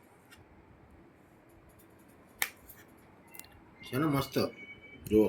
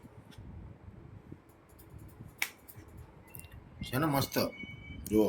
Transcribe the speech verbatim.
છે ને મસ્ત. જો